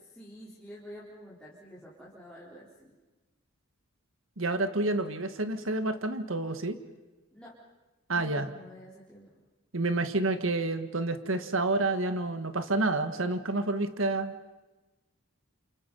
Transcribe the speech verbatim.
Sí, sí, les voy a preguntar si les ha pasado algo así. ¿Y ahora tú ya no vives en ese departamento, o sí? No, Ah, no, me ya. mudé hace tiempo. Y me imagino que donde estés ahora ya no, no pasa nada. O sea, nunca más volviste a...